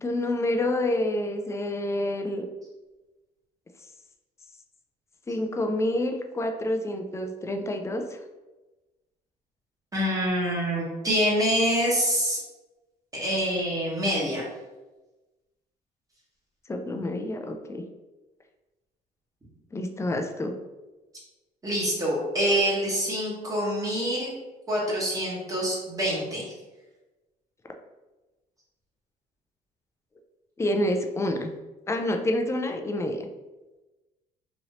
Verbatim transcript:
Tu número es el cinco mil cuatrocientos treinta y dos. Mm, tienes eh, media. Solo media, ok. Listo, vas tú. Listo. El cinco mil cuatrocientos veinte. Tienes una. Ah, no, tienes una y media.